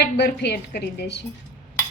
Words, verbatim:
Barfi add કરી દઈશું.